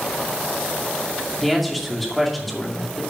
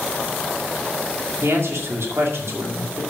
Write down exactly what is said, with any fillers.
The answers to his questions were